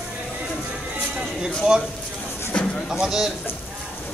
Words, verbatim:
এরপর আমাদের